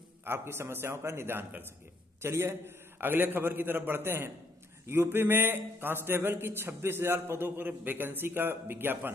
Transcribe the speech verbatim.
आपकी समस्याओं का निदान कर सके। चलिए अगले खबर की तरफ बढ़ते हैं। यूपी में कांस्टेबल की छब्बीस हजार पदों पर वैकेंसी का विज्ञापन